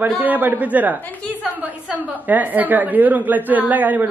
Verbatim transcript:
പഠിക്കാൻ ഞാൻ പഠിപ്പിച്ചരാ. ഗീറും ക്ലച്ചും എല്ലാ കാര്യം